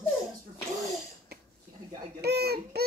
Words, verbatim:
Mister Fly. Can't a guy get a break?